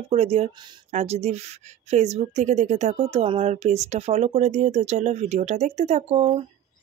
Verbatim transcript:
করে দিও, আর যদি ফেসবুক থেকে দেখে থাকো তো আমার পেজটা ফলো করে দিও। তো চলো ভিডিওটা দেখতে থাকো।